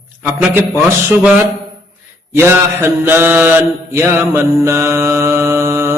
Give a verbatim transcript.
আপনাকে পাঁচশো বার ইয়া হান্নান ইয়া মান্নান